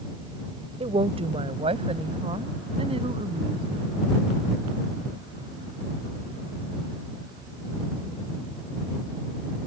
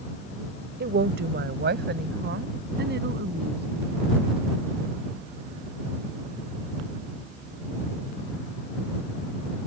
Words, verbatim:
It won't do my wife any harm, and it'll amuse me.